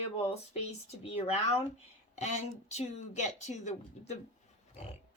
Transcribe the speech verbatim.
space to be around and to get to the, the